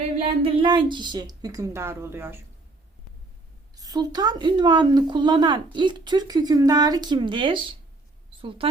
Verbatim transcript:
Görevlendirilen kişi hükümdar oluyor. Sultan unvanını kullanan ilk Türk hükümdarı kimdir? Sultan